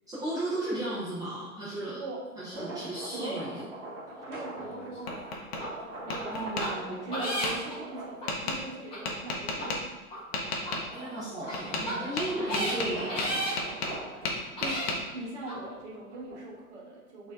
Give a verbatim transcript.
是欧洲都是这样子吗？还是对，还是只限于？没有欧洲，嗯，这个现在法国这些人看不上，那个好便宜，那英语就对了。你像我这种英语授课的，就会。